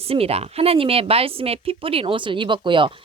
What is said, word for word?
있습니다. 하나님의 말씀에 피 뿌린 옷을 입었고요.